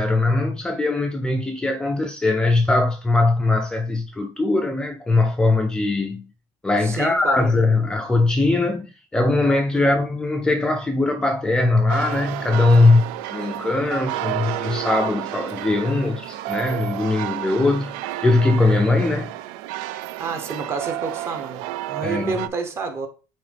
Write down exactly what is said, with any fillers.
Eu não sabia muito bem o que, que ia acontecer, né? A gente estava acostumado com uma certa estrutura, né? Com uma forma de lá em Sim, cara. casa, a rotina. Em algum momento já não tem aquela figura paterna lá, né? Cada um num canto, um, um sábado vê um, outro, né? No domingo vê outro. Eu fiquei com a minha mãe, né? Ah, se no caso você ficou com sua mãe. Eu ia É, perguntar isso agora.